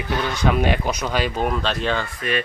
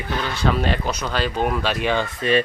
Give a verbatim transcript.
পুকুরের সামনে এক অসহায় বোন দাঁড়িয়ে আছে।